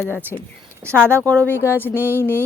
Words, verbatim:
আছে। সাদা করবী গাছ নেই নেই